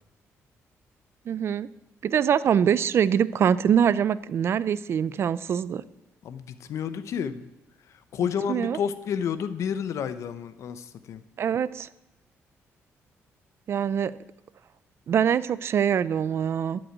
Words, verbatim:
Hı hı. Bir de zaten beş liraya gidip kantinde harcamak neredeyse imkansızdı. Abi bitmiyordu ki. Kocaman bir Bitmiyor. tost geliyordu bir liraydı ama anasını satayım. Evet. Yani ben en çok şey yerdim ama ya.